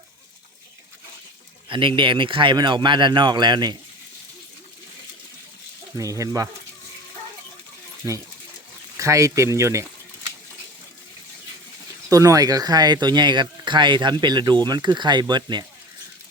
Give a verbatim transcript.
อันแดงๆในไข่มันออกมาด้านนอกแล้วนี่นี่เห็นบ่นี่ไข่เต็มอยู่นี่ตัวน้อยกับไข่ตัวใหญ่กับไข่ทำเป็นฤดูมันคือไข่เบิดเนี่ย